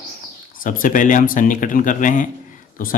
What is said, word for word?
सबसे पहले हम सन्निकटन कर रहे हैं। तो